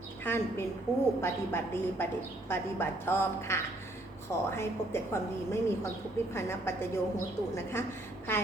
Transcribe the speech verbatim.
ท่านเป็นผู้ปฏิบัติดีปฏิปฏิบัติชอบค่ะขอให้พบแต่ความดีไม่มีความทุกข์นิพพานะปัจจโยโหตุนะคะ